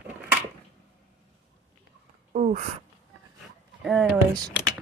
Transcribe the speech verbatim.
Oof. Anyways.